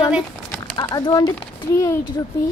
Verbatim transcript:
I want three eighty rupees.